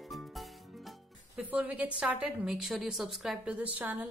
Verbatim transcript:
Before we get started, make sure you subscribe to this channel